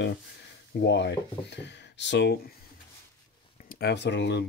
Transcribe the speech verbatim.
uh, why. So after a little